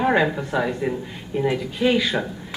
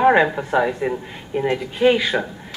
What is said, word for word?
are emphasized in, in education.